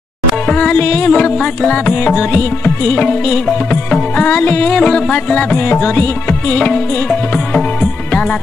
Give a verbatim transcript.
आले मोर फाटला भेजरी आले मोर फाटला भेजरी डाला